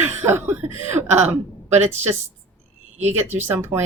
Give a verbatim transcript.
um, but it's just, you get through some point